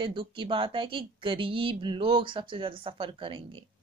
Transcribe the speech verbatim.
दुख की बात है कि गरीब लोग सबसे ज्यादा सफर करेंगे।